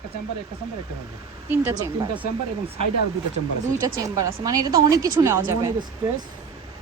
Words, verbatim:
chamber একটা chamber একটা হবে তিনটা চেম্বার তিনটা চেম্বার এবং সাইডে আরো দুটো চেম্বার আছে দুইটা চেম্বার আছে মানে এটা তো অনেক কিছু নেওয়া যাবে অনেক স্পেস